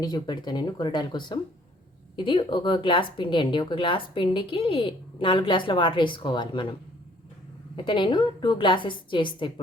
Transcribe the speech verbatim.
చూపెడతాను నేను కొరడాల కోసం. ఇది ఒక గ్లాస్ పిండి అండి. ఒక గ్లాస్ పిండికి నాలుగు గ్లాసుల వాటర్ వేసుకోవాలి మనం. అయితే నేను టూ గ్లాసెస్ చేస్తే ఇప్పుడు